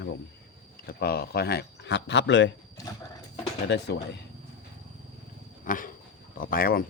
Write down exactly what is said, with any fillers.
ครับผมแล้วก็ค่อยให้หักพับเลยจะได้สวยอ่ะต่อไปครับผม